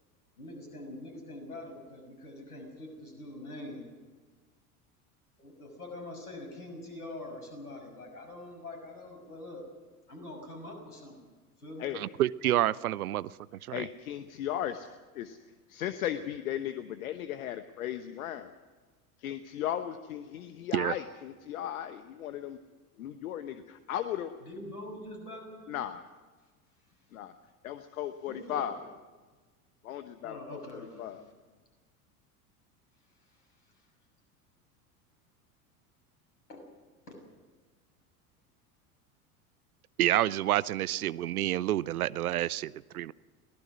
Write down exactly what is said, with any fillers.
Niggas can't, niggas can't vouch because you can't flip this dude's name. What the fuck I'm gonna say to King T R or somebody? Like, I don't, like, I don't, but look, I'm gonna come up with something. Feel me? Hey, put T R in front of a motherfucking train. Hey, King T R is, is Sensei beat that nigga, but that nigga had a crazy round. King T R was King, he, he yeah. alright. King T R, alright. He one of them New York niggas. I would have. Did you vote for this battle? Nah. Nah. That was Code forty-five. Bones just battle Code forty-five. Yeah, I was just watching this shit with me and Lou, the, the last shit, the three